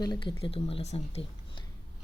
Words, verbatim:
घेतले तुम्हाला सांगते.